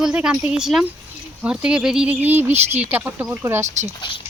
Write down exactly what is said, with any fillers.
School থেকে আনতে গিয়েছিলাম, ঘর থেকে বেরিয়ে দেখি বৃষ্টি টাপর টাপর করে আসছে।